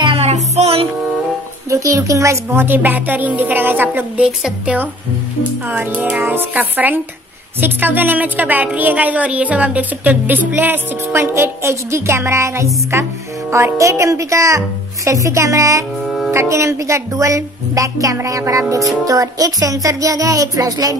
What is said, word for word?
हमारा फोन जो कि लुकिंग वाइज बहुत ही बेहतरीन दिख रहा है, आप लोग देख सकते हो। और ये रहा इसका front, six thousand M H का बैटरी है गाइज। और ये सब आप देख सकते हो, डिस्प्ले है, six point eight H D camera है गाइज इसका, और एट एम पी का सेल्फी कैमरा है, थर्टीन एम पी का डुअल बैक कैमरा यहाँ पर आप देख सकते हो। और एक सेंसर दिया गया है, एक फ्लैशलाइट